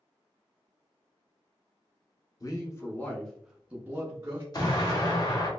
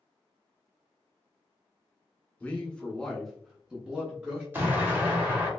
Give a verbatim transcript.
Fleeing for life, the blood gushed